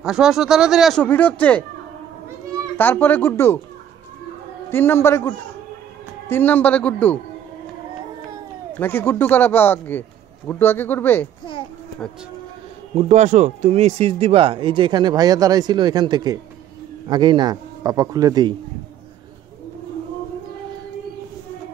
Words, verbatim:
আসো আসো তাড়াতাড়ি আসো, ভিড় হচ্ছে। তারপরে গুড্ডু, তিন নম্বরে গুড তিন নম্বরে গুড্ডু নাকি গুড্ডু করাবে আগে? গুড্ডু আগে করবে? আচ্ছা গুড্ডু আসো, তুমি সিজ দিবা। এই যে এখানে ভাইয়া দাঁড়াইছিল এখান থেকে, আগেই না পাপা খুলে দিই।